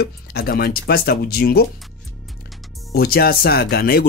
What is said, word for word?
agamba nti Pastor Bugingo okyasaaga naye